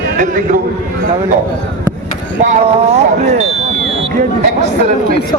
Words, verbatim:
Delhi group. No. Excellent.